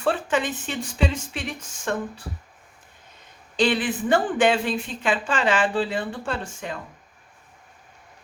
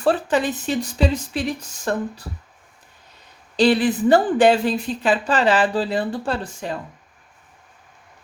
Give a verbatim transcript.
fortalecidos pelo Espírito Santo. Eles não devem ficar parados olhando para o céu.